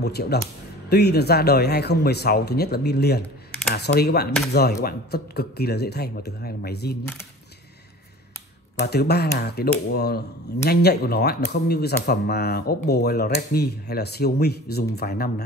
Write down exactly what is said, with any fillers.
một triệu đồng. Tuy là ra đời hai không một sáu, thứ nhất là pin liền, à sorry các bạn, pin rời các bạn rất cực kỳ là dễ thay, và thứ hai là máy zin nhé. Và thứ ba là cái độ nhanh nhạy của nó ấy, nó không như cái sản phẩm mà Oppo hay là Redmi hay là Xiaomi dùng vài năm